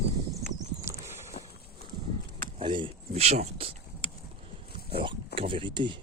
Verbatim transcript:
Elle est méchante. Alors qu'en vérité,